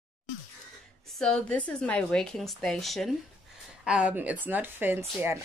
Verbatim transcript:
So this is my working station. Um, it's not fancy and